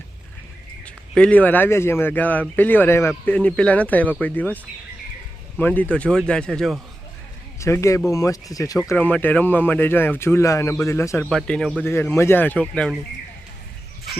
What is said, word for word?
પહેલી વાર આવ્યા છીએ અમે ગાવા, પહેલી વાર આવ્યા, એની પહેલાં નહોતા આવ્યા કોઈ દિવસ. મંદિર તો જોરદાર છે, જો જગ્યાએ બહુ મસ્ત છે છોકરાઓ માટે રમવા માટે. જો ઝૂલા અને બધું લસર પાટી ને એવું બધું મજા આવે છોકરાઓની.